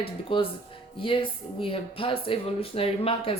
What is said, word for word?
because yes, we have past evolutionary markers